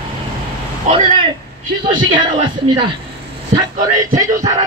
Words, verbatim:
어느 날 희소식이 하나 왔습니다. 사건을 제조사라